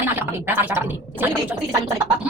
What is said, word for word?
Ay, nakita ka pa rin. Kaya sali siya tapos hindi. Isa yung salita pa.